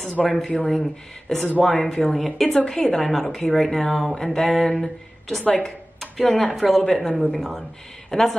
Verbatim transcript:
this is what I'm feeling, this is why I'm feeling it. It's okay that I'm not okay right now, and then just like feeling that for a little bit and then moving on. And that's not